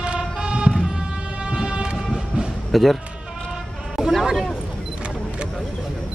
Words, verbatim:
Kejar.